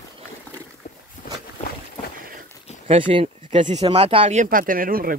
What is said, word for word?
Que si, que si se mata a alguien para tener un recuerdo.